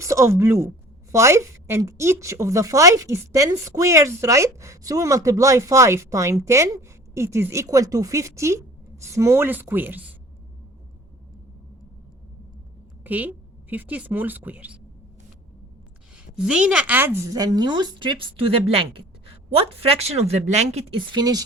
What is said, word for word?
of blue, five, and each of the five is ten squares, right? So we multiply five times ten, it is equal to fifty small squares. Okay, fifty small squares. Zaina adds the new strips to the blanket. What fraction of the blanket is finished